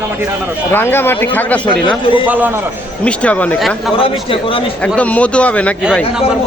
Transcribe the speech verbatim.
রাঙ্গামাটি খাগড়াছড়ি না, খুব ভালো আনারস, মিষ্টি হবে অনেক না, একদম মধু হবে নাকি ভাই?